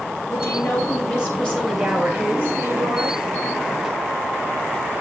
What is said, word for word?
Do you know who Miss Priscilla Gower is, Theodora?